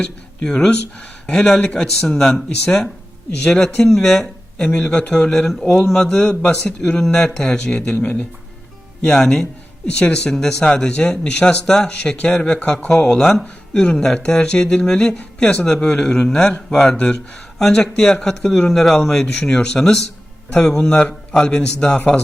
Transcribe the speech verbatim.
diyoruz. Helallik açısından ise jelatin ve emülgatörlerin olmadığı basit ürünler tercih edilmeli. Yani içerisinde sadece nişasta, şeker ve kakao olan ürünler tercih edilmeli. Piyasada böyle ürünler vardır. Ancak diğer katkılı ürünleri almayı düşünüyorsanız, tabi bunlar albenisi daha fazla